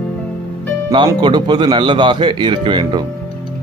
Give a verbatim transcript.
நாம் கொடுப்பது நல்லதாக இருக்க வேண்டும்.